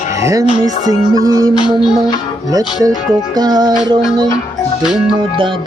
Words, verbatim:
Help me sing me mama, little ko karong dumo dag